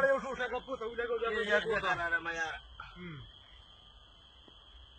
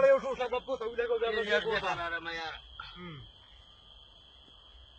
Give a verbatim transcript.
有时候晒个不走那个热的也多。嗯。